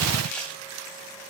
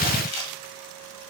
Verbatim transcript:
(no speech)